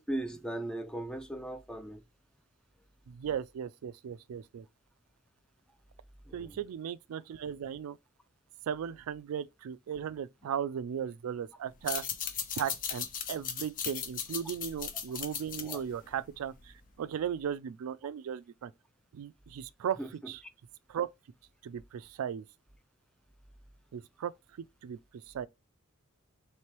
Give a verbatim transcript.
space than uh, conventional farming. Yes, yes, yes, yes, yes, yes. So he said he makes nothing less than, you know, seven hundred to eight hundred thousand U S dollars after tax and everything, including, you know, removing, you know, your capital. Okay, let me just be blunt. Let me just be frank. He, his profit, his profit to be precise, his profit to be precise